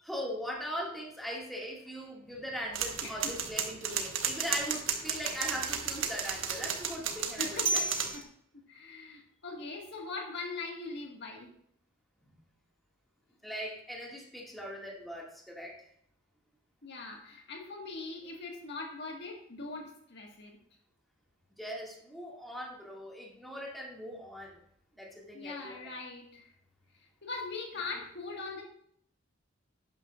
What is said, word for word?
Oh, what all things I say if you give that answer or just blaming to me. Even I would feel like I have to choose that answer. That's a good thing and I will say. Okay, so what one line you live by? Like energy speaks louder than words, correct? Yeah, and for me, if it's not worth it, don't stress it. Just move on, bro. Ignore it and move on. That's the thing I Yeah, feel like. right. Because we can't hold on the